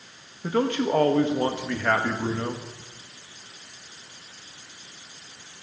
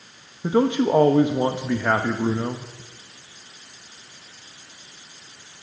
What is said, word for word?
But don't you always want to be happy, Bruno?